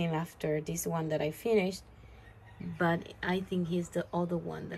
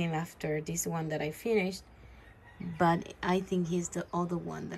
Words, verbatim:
after this one that I finished, but I think he's the other one that